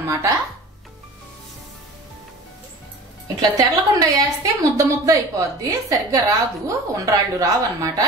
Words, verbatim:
అన్నమాట. ఇట్లా తెల్లకుండా వేస్తే ముద్ద ముద్ద అయిపోద్ది, సరిగ్గా రాదు, ఉండ్రాళ్ళు రావు అన్నమాట.